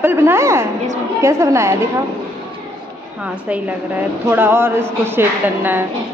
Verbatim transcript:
कल बनाया है? कैसा बनाया दिखाओ। हाँ सही लग रहा है, थोड़ा और इसको सेट करना है।